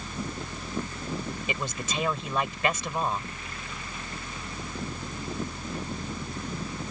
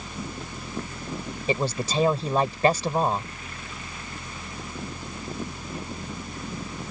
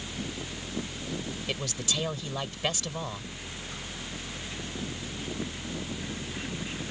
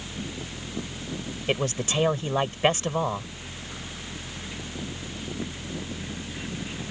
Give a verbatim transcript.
It was the tale he liked best of all.